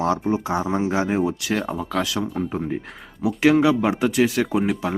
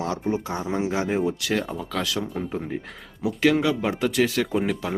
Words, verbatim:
మార్పుల కారణంగానే వచ్చే అవకాశం ఉంటుంది. ముఖ్యంగా భర్త చేసే కొన్ని పనుల